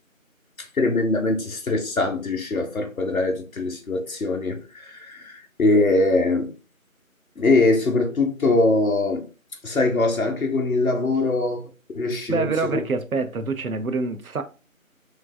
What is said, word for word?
Tremendamente stressante riuscire a far quadrare tutte le situazioni. Ehm, e soprattutto sai cosa? Anche con il lavoro riuscire Beh, un però seco perché aspetta, tu ce n'hai pure un sa